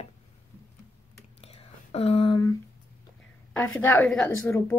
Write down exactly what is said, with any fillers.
Um, after that, we've got this little